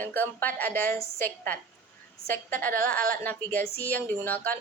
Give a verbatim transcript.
Yang keempat ada sektat. Sektat adalah alat navigasi yang digunakan